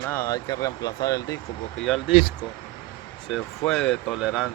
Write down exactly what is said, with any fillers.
Nada, hay que reemplazar el disco porque ya el disco se fue de tolerancia.